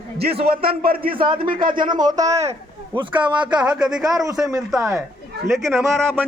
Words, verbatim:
जिस वतन पर जिस आदमी का जन्म होता है उसका वहाँ का हक अधिकार उसे मिलता है, लेकिन हमारा